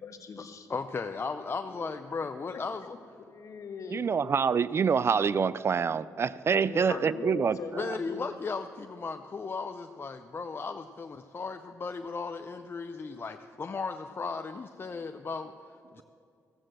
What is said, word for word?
That's just okay. I, I was like, bro, what? I was. You know Holly. You know Holly going clown. Man, you lucky I was keeping my cool. I was just like, bro, I was feeling sorry for Buddy with all the injuries. He's like, Lamar's a fraud, and he said about